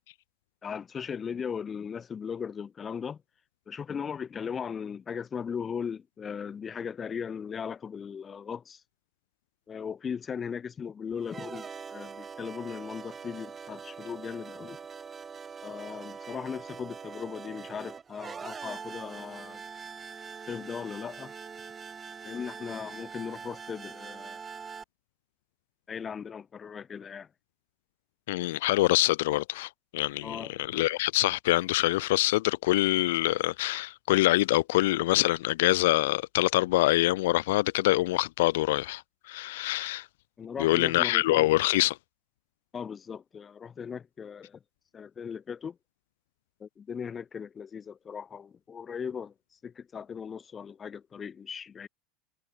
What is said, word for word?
على السوشيال ميديا والناس البلوجرز والكلام ده، بشوف ان هم بيتكلموا عن حاجه اسمها بلو هول. آه، دي حاجه تقريبا ليها علاقه بالغطس. آه، وفي لسان هناك اسمه بلو لاجون. آه، بيتكلموا ان المنظر فيه بيبقى ساعة الشروق جامد قوي. آه، بصراحه نفسي اخد التجربه دي، مش عارف هعرف اخدها الصيف ده ولا لا، لان احنا ممكن نروح راس سدر. آه، العيله عندنا مقرره كده يعني. مم، حلوة راس سدر برضه يعني. اه لا، واحد صاحبي عنده شاليه في راس سدر، كل كل عيد او كل مثلا اجازة تلات اربع ايام ورا بعض كده يقوم واخد بعضه ورايح. انا رحت بيقول لي هناك انها حلوة او مرتين. رخيصة. اه بالظبط، رحت هناك آه، السنتين اللي فاتوا. الدنيا هناك كانت لذيذة بصراحة، وقريبة سكة ساعتين ونص ولا حاجة، الطريق مش بعيد.